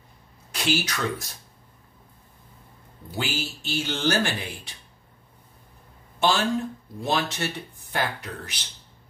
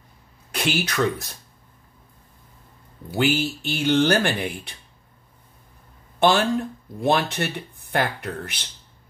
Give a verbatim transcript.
Key truth. We eliminate unwanted factors